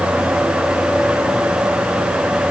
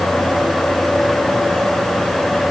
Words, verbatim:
(no speech)